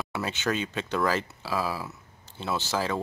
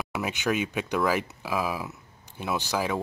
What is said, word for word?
make sure you pick the right uh, you know side of